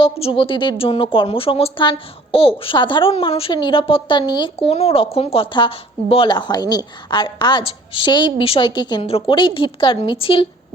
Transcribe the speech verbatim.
যুবক যুবতীদের জন্য কর্মসংস্থান ও সাধারণ মানুষের নিরাপত্তা নিয়ে কোনো রকম কথা বলা হয়নি। আর আজ সেই বিষয়কে কেন্দ্র করেই ধিক্কার মিছিল